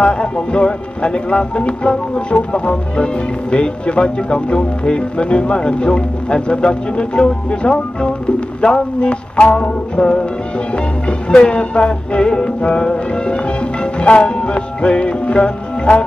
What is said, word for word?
Ga er vandoor en ik laat me niet langer zo behandelen. Weet je wat je kan doen, geef me nu maar een zoen. En zodat je het nooit meer zal doen, dan is alles weer vergeten. En we spreken er